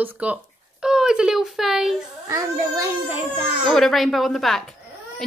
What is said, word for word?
It's got, oh, it's a little face. And the rainbow bag. Oh, and a rainbow on the back.